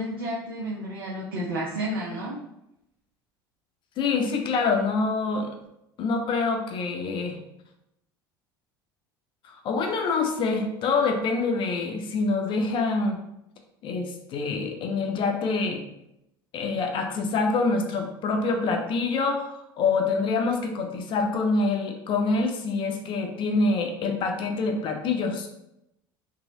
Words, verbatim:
ya te vendría lo que es la cena, ¿no? Sí, sí, claro, no, no creo que, o bueno, no sé, todo depende de si nos dejan, este, en el yate eh, accesar con nuestro propio platillo o tendríamos que cotizar con él, con él si es que tiene el paquete de platillos.